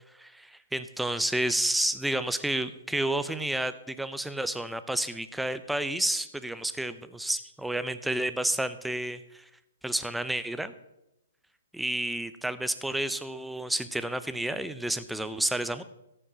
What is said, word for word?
Entonces, digamos que, que hubo afinidad, digamos, en la zona pacífica del país, pues digamos que pues, obviamente allá hay bastante persona negra y tal vez por eso sintieron afinidad y les empezó a gustar esa música.